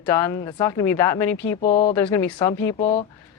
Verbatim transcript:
done. It's not going to be that many people. There's going to be some people,